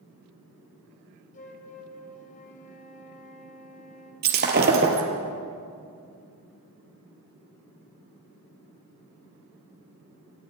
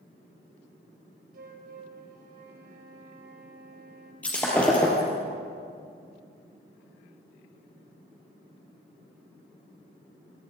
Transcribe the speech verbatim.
(no speech)